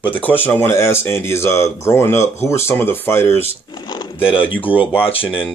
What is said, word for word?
But the question I want to ask Andy is, uh, growing up, who were some of the fighters that uh, you grew up watching, and